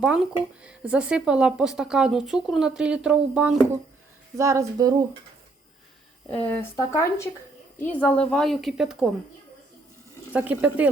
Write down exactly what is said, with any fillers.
банку, засипала по стакану цукру на трилітрову банку. Зараз беру е, стаканчик і заливаю кипятком. Закипятила.